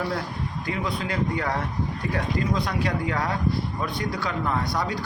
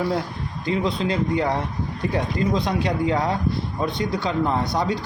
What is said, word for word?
में तीन को शून्य दिया है, ठीक है, तीन को संख्या दिया है और सिद्ध करना है, साबित